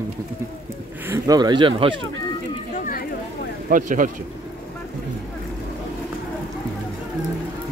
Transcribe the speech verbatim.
Dobra, idziemy, chodźcie. Chodźcie, chodźcie.